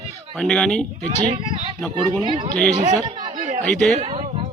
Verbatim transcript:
బండి కానీ తెచ్చి నా కొడుకును ఇట్లా చేసింది సార్. అయితే